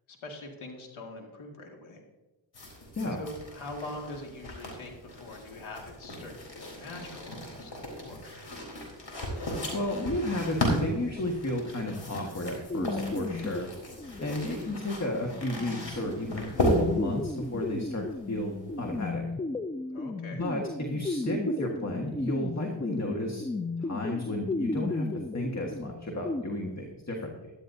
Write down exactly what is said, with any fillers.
especially if things don't improve right away. Yeah. So, how long does it usually take before new habits start to feel natural, like you said before? Well, new habits, they usually feel kind of awkward at first, for sure. And it can take a, a few weeks or even a couple of months before they start to feel automatic. Okay. But if you stick with your plan, you'll likely notice times when you don't have to think as much about doing things differently.